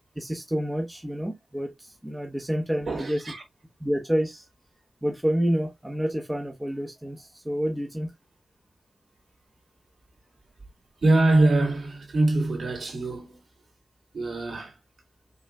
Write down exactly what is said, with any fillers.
this is too much, you know. But you know, at the same time, I guess it's their choice. But for me, no, I'm not a fan of all those things. So what do you think? Yeah, yeah. Thank you for that. You know, yeah.